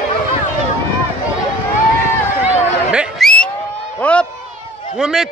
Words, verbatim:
Mais hop, vous mettez